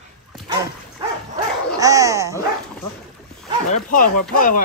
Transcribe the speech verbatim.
哎，哎，在这泡一会儿，泡一会儿。